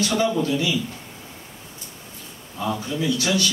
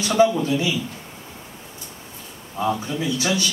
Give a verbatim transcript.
쳐다보더니 아 그러면 이천십